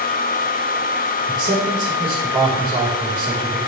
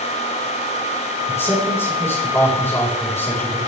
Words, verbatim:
Acceptance of Mister Markham's offer was such a